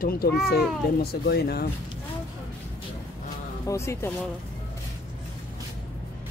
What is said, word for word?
Tum Tum say they must go in now. Oh, see tomorrow.